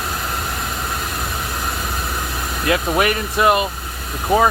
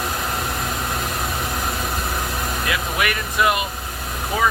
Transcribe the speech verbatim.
You have to wait until the course